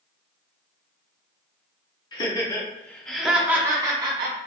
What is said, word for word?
(no speech)